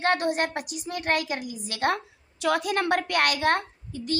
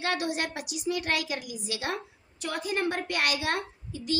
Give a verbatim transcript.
दो हज़ार पच्चीस में ट्राई कर लीजिएगा। चौथे नंबर पे आएगा दी